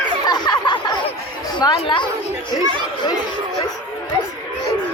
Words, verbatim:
బాగుందా?